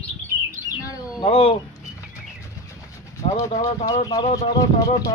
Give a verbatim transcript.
নাড়ো নাড়ো নাড়ো নাড়ো নাড়ো নাড়ো নাড়ো